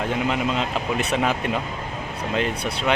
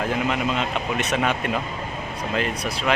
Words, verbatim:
Ayan naman ang mga kapulisan natin, no? So may Jesus right.